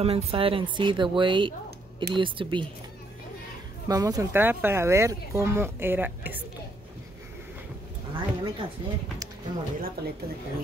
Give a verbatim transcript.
Come inside and see the way it used to be. Vamos a entrar para ver cómo era esto. Ah, ya me cansé. Me mordí la paleta de cariño.